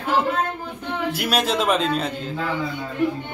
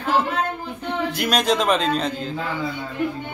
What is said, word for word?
জিমে যেতে পারিনি আজকে। না না না